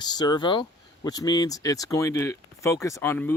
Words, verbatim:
servo, which means it's going to focus on moving